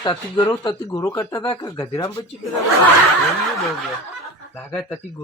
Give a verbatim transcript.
તાતી ગરો તાતી ગોરો કરતા હતા કે ગધરામ બચ્ચી કરતા હતા લાગે તાતી